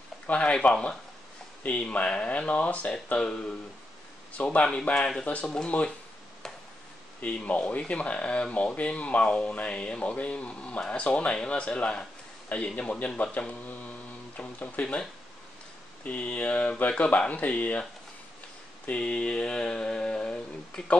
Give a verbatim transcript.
có hai vòng á, thì mã nó sẽ từ số ba mươi ba cho tới số bốn mươi. Thì mỗi cái mã, mỗi cái màu này, mỗi cái mã số này nó sẽ là đại diện cho một nhân vật trong trong trong phim đấy. Thì về cơ bản thì thì cái cấu